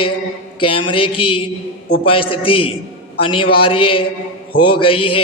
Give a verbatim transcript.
कैमरे की उपस्थिति अनिवार्य हो गई है।